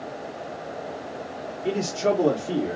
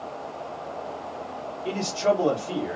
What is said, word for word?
In his trouble and fear,